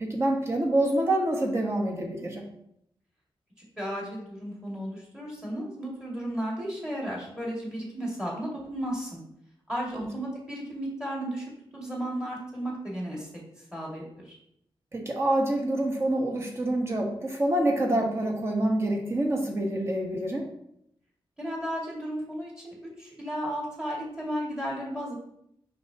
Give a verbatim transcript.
Peki ben planı bozmadan nasıl devam edebilirim? Küçük bir acil durum fonu oluşturursanız bu tür durumlarda işe yarar. Böylece birikim hesabına dokunmazsın. Ayrıca otomatik birikim miktarını düşük tutup zamanla arttırmak da gene esneklik sağlayabilir. Peki acil durum fonu oluşturunca bu fona ne kadar para koymam gerektiğini nasıl belirleyebilirim? Genelde acil durum fonu için üç ila altı aylık temel giderleri baz